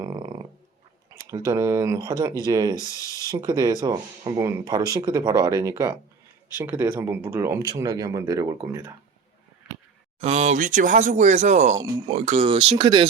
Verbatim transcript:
어, 일단은 화장 이제 싱크대에서 한번 바로 싱크대 바로 아래니까 싱크대에서 한번 물을 엄청나게 한번 내려볼 겁니다. 어, 윗집 하수구에서 그 싱크대에서